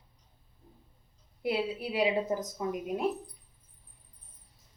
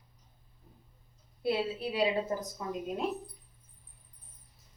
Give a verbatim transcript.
ಇದೆರಡು ತರಿಸ್ಕೊಂಡಿದ್ದೀನಿ.